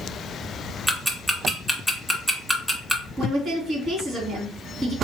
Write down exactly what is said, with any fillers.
When within a few paces of him, he